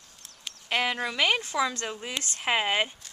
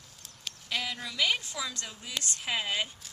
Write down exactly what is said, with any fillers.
And Romaine forms a loose head